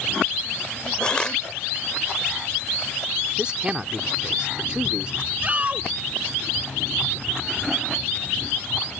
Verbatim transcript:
This cannot be the case for two reasons.